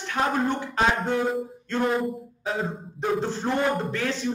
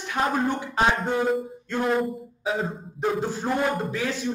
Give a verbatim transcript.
have a look at the, you know, uh, the, the floor, the base